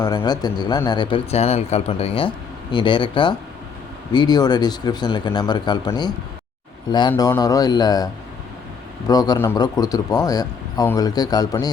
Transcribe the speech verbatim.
விவரங்களை தெரிஞ்சுக்கலாம். நிறைய பேர் சேனலுக்கு கால் பண்ணுறீங்க. நீங்கள் டைரெக்டாக வீடியோட டிஸ்கிரிப்ஷனில் இருக்க நம்பருக்கு கால் பண்ணி லேண்ட் ஓனரோ இல்லை புரோக்கர் நம்பரோ கொடுத்துருப்போம், அவங்களுக்கு கால் பண்ணி